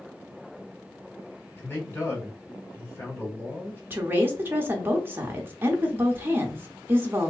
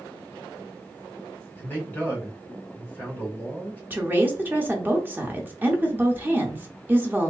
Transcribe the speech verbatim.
To make Doug, he found a log. To raise the dress on both sides and with both hands is vulgar.